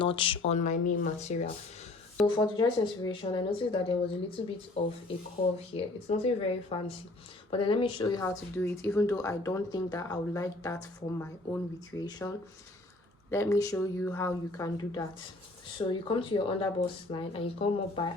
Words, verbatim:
notch on my main material. So for the dress inspiration, I noticed that there was a little bit of a curve here. It's nothing very fancy, but then let me show you how to do it, even though I don't think that I would like that for my own recreation. Let me show you how you can do that. So you come to your underbust line and you come up by